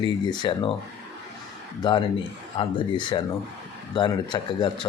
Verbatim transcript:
తెలియజేశానో దానిని అందజేశాను. దానిని చక్కగా